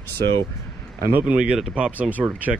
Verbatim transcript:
So I'm hoping we get it to pop some sort of check